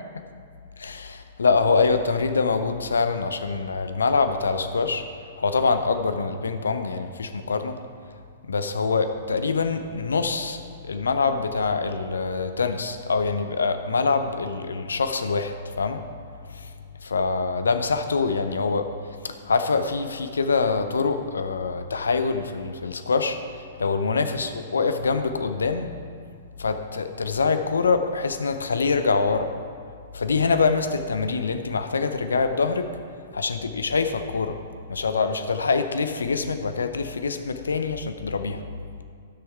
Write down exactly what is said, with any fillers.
لا هو ايوه التمرين ده موجود فعلا عشان الملعب بتاع السكواش هو طبعا اكبر من البينج بونج يعني مفيش مقارنة. بس هو تقريبا نص الملعب بتاع التنس او يعني بيبقى ملعب ال- الشخص الواحد فاهم. فده مساحته يعني هو عارفة في في كده طرق آه، تحايل في ال- في السكواش. لو المنافس واقف جنبك قدام فترزعي الكورة بحيث انها تخليه يرجع ورا. فدي هنا بقى ميزة التمرين اللي انت محتاجة ترجعي بظهرك عشان تبقي شايفة الكورة. مش هت- مش هتلحقي تلفي جسمك وبعد كده تلفي جسمك تاني عشان تضربيها.